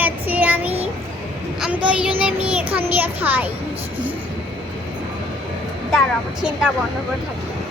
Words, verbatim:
আছে আমি আমি তো এই জন্য আমি এখান দিয়ে খাই। দাঁড়াও চিন্তা বন্ধ করে থাকি।